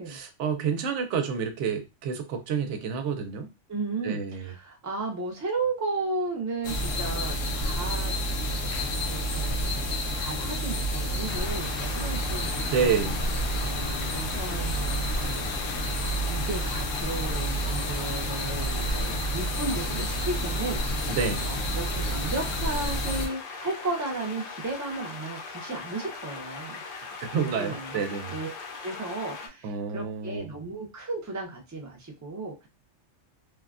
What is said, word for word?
네. 어 괜찮을까 좀 이렇게 계속 걱정이 되긴 하거든요. 음. 네. 아 뭐 새로운 거는 진짜 다 이렇게 잘하긴 잘 그리고 약간 좀 네. 가셔서 이게 다 들어오는 거를 못 본 적이 있기 때문에 네. 뭐 이렇게 완벽하게 할 거다라는 기대감을 아마 두지 않으실 거예요. 그런가요? 네. 네네. 네. 그래서 그렇게 어. 너무 큰 부담 갖지 마시고